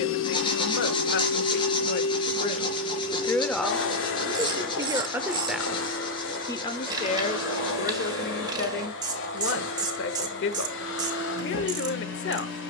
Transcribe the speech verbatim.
Threw it off. You hear other sounds. Feet on the stairs, doors opening and shutting. One, a stifled giggle. Merely the room itself.